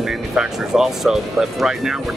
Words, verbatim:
manufacturers also, but right now we're